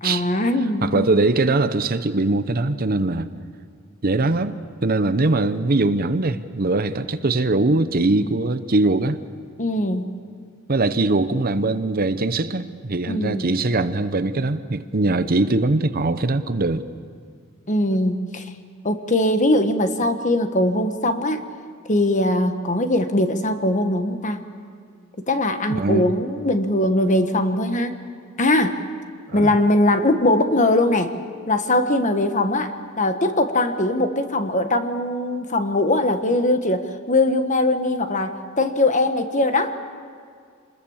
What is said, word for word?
À, Hoặc là tôi để ý cái đó là tôi sẽ chuẩn bị mua cái đó, cho nên là dễ đoán lắm. Cho nên là nếu mà ví dụ nhẫn này lựa thì chắc tôi sẽ rủ chị của chị ruột á, ừ, với lại chị ruột cũng làm bên về trang sức á, thì thành ra chị ừ, sẽ rành hơn về mấy cái đó, thì nhờ chị tư vấn tới họ cái đó cũng được. ừ. Ok, ví dụ như mà sau khi mà cầu hôn xong á thì à, có cái gì đặc biệt ở sau cầu hôn đúng không ta? Thì chắc là ăn À, uống bình thường rồi về phòng thôi ha. À, mình à, làm mình làm double bất ngờ luôn nè. Là sau khi mà về phòng á là tiếp tục trang trí một cái phòng ở trong phòng ngủ á, là cái lưu trữ Will you marry me hoặc là thank you em này kia đó.